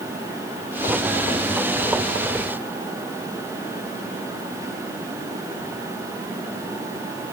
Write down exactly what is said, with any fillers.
(no speech)